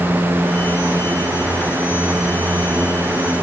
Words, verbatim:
(no speech)